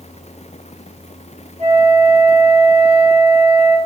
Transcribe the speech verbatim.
(no speech)